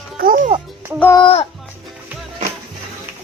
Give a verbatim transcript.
Go, go.